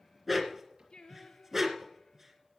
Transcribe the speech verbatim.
(no speech)